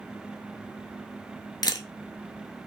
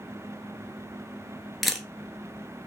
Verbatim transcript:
(no speech)